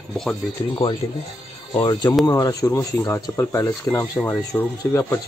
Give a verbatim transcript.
बहुत बेहतरीन क्वालिटी में। और जम्मू में हमारा शोरूम है श्रृंगार चप्पल पैलेस के नाम से, हमारे शोरूम से भी आप